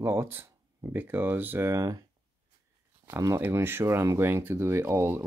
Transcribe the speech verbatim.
lot because uh, I'm not even sure I'm going to do it all